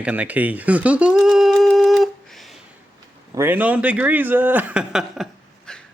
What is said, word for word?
Taking the key. Ran on degrees.